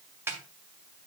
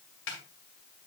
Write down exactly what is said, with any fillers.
(no speech)